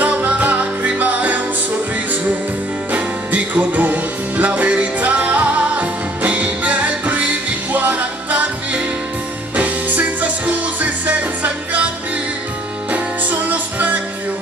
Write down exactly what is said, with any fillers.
una lacrima e un sorriso dicono la verità. I miei primi quarant'anni senza scuse, senza inganni, sono specchio